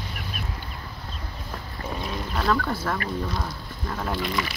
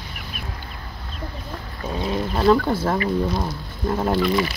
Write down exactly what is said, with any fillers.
Eh, alam ka za huyo ha. Nakalala niya.